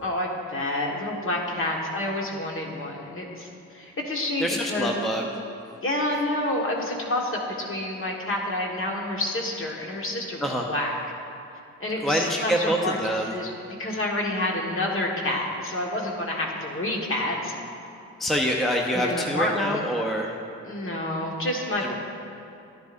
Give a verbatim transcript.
Oh, I bet. Little black cats. I always wanted one. It's it's a shame They're such love because bugs. yeah, I know. I was a toss-up between my cat that I have now and her sister, and her sister was Uh-huh. black. And it was Why didn't you get such a both of them? heartbreak because I already had another cat, so I wasn't gonna have three cats. So you uh, you have In an two right now, apartment? or No, just my